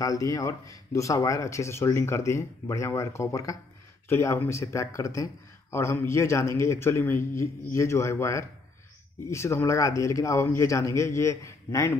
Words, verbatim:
डाल दिए और दूसरा वायर अच्छे से सोल्डिंग कर दिए हैं, बढ़िया वायर कॉपर का। चलिए अब हम इसे पैक करते हैं और हम ये जानेंगे एक्चुअली में ये, ये जो है वायर इसे तो हम लगा दिए, लेकिन अब हम ये जानेंगे ये नाइन